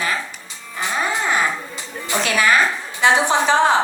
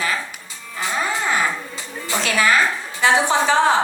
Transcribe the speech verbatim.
นะอ่าโอเคนะแล้วทุกคนก็